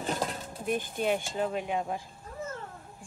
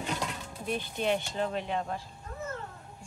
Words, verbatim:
বৃষ্টি আসলো বলে আবার